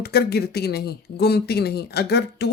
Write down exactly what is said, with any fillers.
कर गिरती नहीं, गुमती नहीं। अगर टूट